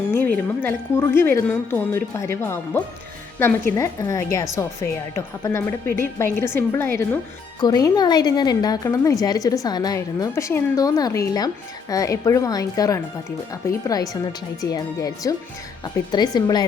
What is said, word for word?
പൊങ്ങി വരുമ്പം നല്ല കുറുകി വരുന്നതെന്ന് തോന്നുന്നൊരു പരുവാകുമ്പോൾ നമുക്കിത് ഗ്യാസ് ഓഫ് ചെയ്യാം കേട്ടോ. അപ്പം നമ്മുടെ പിടി ഭയങ്കര സിമ്പിളായിരുന്നു. കുറേ നാളായിട്ട് ഞാൻ ഉണ്ടാക്കണം എന്ന് വിചാരിച്ചൊരു സാധനമായിരുന്നു. പക്ഷേ എന്തോന്നറിയില്ല, എപ്പോഴും വാങ്ങിക്കാറാണ് പതിവ്. അപ്പോൾ ഈ പ്രാവശ്യം ഒന്ന് ട്രൈ ചെയ്യാമെന്ന് വിചാരിച്ചു. അപ്പോൾ ഇത്രയും സിമ്പിളായിരുന്നു.